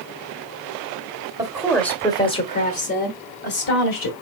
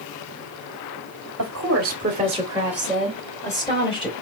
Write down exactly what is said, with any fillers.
Of course, Professor Kraft said, astonished at